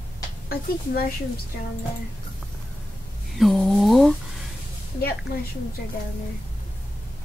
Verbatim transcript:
I think mushrooms down there. No. Yep, mushrooms are down there.